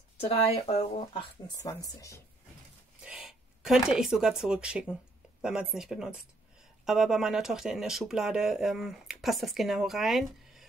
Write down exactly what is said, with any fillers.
drei Euro achtundzwanzig. Könnte ich sogar zurückschicken, wenn man es nicht benutzt. Aber bei meiner Tochter in der Schublade ähm, passt das genau rein.